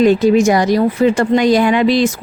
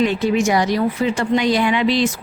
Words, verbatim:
लेके भी जा रही हूँ। फिर तो अपना यहना भी